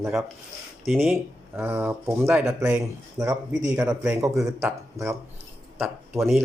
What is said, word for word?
นะครับทีนี้ผมได้ดัดแปลงนะครับวิธีการดัดแปลงก็คือตัดนะครับตัดตัวนี้